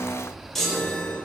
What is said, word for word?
(no speech)